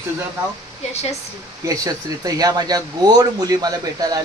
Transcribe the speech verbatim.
तुझं नाव यशस्वी. यशस्वी. तर ह्या माझ्या गोड मुली मला भेटायला